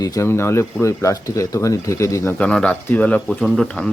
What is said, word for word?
দিয়েছি আমি, নাহলে পুরো এই প্লাস্টিকে এতখানি ঢেকে দিয়েছিলাম, কেননা রাত্রিবেলা প্রচণ্ড ঠান্ডা